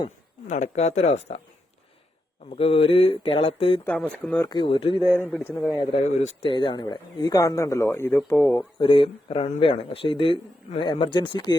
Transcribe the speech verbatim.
നടക്കാത്തൊരവസ്ഥ. നമുക്ക് ഒരു കേരളത്തിൽ താമസിക്കുന്നവർക്ക് ഒരു വിധേയം പിടിച്ചെന്ന് പറയാത്ത ഒരു സ്റ്റേജാണ് ഇവിടെ. ഈ കാണുന്നുണ്ടല്ലോ, ഇതിപ്പോ ഒരു റൺവേ ആണ്, പക്ഷെ ഇത് എമർജൻസി